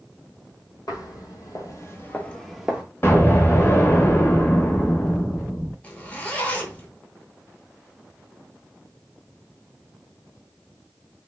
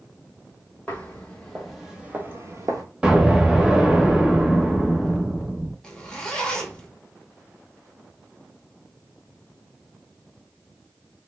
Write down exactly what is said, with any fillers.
(no speech)